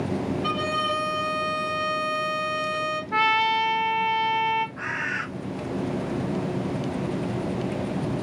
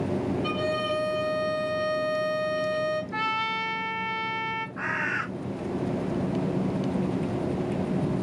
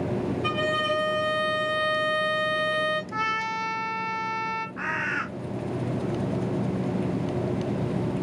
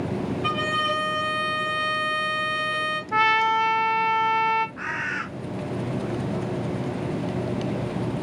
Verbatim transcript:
(no speech)